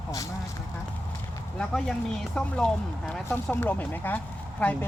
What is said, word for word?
หอมมากนะคะแล้วก็ยังมีส้มลมเห็นไหมส้มส้มลมเห็นไหมคะใครเป็น